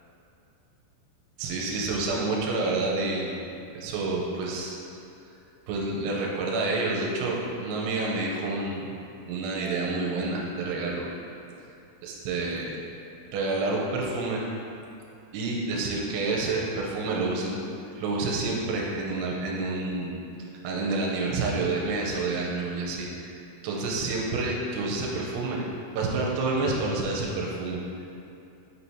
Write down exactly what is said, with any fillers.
Sí, sí, se usa mucho, la verdad, y eso pues, pues les recuerda a ellos. De hecho, una amiga me dijo un- una idea muy buena de regalo. Este, regalar un perfume y decir que ese perfume lo use, lo use siempre en, una, en, un, en el aniversario de mes o de año y así. Entonces siempre que uses ese perfume, va a esperar todo el mes para usar ese perfume.